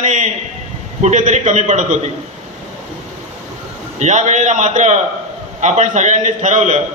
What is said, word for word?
कुठेतरी कमी पडत होती। या वेळेला मात्र आपण सगळ्यांनीच ठरवलं